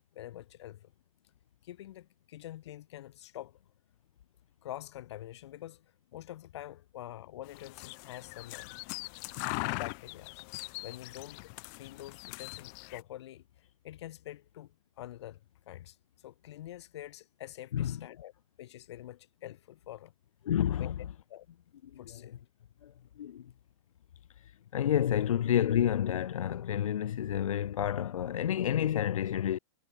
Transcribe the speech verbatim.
very much helpful. Keeping the kitchen clean can stop cross contamination because most of the time uh, one utensil has some uh, bacteria. When we don't clean those utensils properly, it can spread to another kinds. So cleanliness creates a safety standard, which is very much helpful for uh, maintaining the food safety. Uh, yes, I totally agree on that. Uh, cleanliness is a very part of uh, any any sanitation regime.